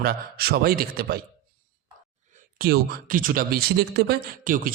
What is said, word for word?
আমরা সবাই দেখতে পাই। কেউ কিছুটা বেশি দেখতে পায়, কেউ কিছু